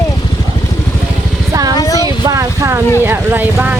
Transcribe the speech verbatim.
สามสิบบาทค่ะมีอะไรบ้าง